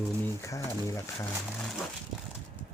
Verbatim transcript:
มีค่ามีราคานะ